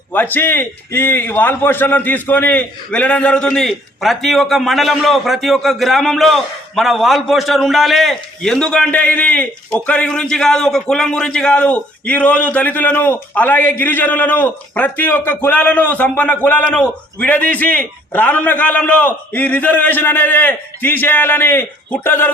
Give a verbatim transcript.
వచ్చి ఈ వాల్ పోస్టర్లను తీసుకొని వెళ్ళడం జరుగుతుంది. ప్రతి ఒక్క మండలంలో ప్రతి ఒక్క గ్రామంలో మన వాల్ పోస్టర్ ఉండాలి. ఎందుకంటే ఇది ఒక్కరి గురించి కాదు, ఒక కులం గురించి కాదు. ఈరోజు దళితులను అలాగే గిరిజనులను ప్రతి ఒక్క కులాలను సంపన్న కులాలను విడదీసి రానున్న కాలంలో ఈ రిజర్వేషన్ అనేది తీసేయాలని కుట్ర జరుగుతుంది.